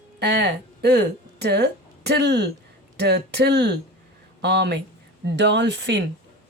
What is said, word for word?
A, I, T, till, turtle. Amen. Dolphin.